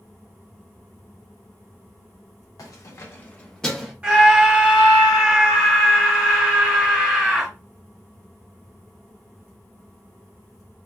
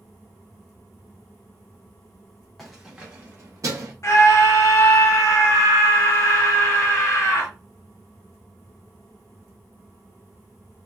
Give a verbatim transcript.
(no speech)